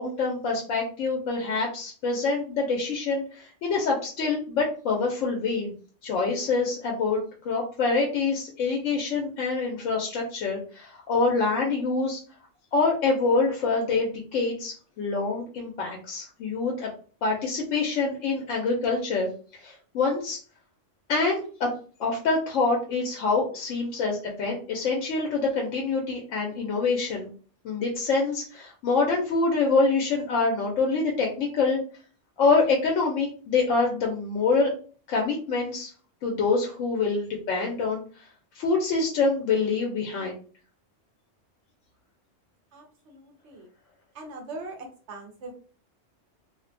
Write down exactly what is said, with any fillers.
term perspective perhaps present the decision in a subtle but powerful way. Choices about crop varieties, irrigation and infrastructure, or land use or evolved for their decades long impacts. Youth uh, participation in agriculture once and a afterthought is how seems as effen- essential to the continuity and innovation. In this sense, modern food revolution are not only the technical or economic, they are the moral commitments to those who will depend on food system will leave behind. Absolutely. Another expansive